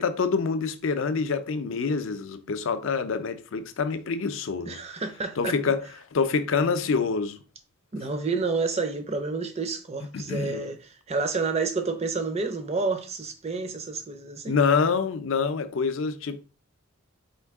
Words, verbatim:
tá todo mundo esperando e já tem meses. O pessoal da, da Netflix tá meio preguiçoso. Tô ficando, tô ficando ansioso. Não vi não essa aí. O problema dos dois corpos é relacionado a isso que eu tô pensando mesmo? Morte, suspense, essas coisas assim? Não, não, é coisa tipo